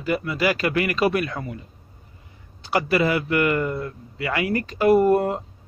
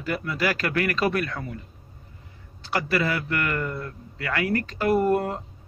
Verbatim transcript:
مداك بينك وبين الحمولة، تقدرها بعينك أو